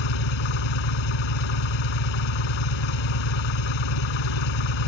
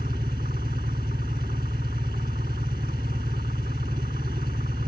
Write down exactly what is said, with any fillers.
(no speech)